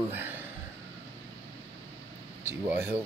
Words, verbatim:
T Y Hilton.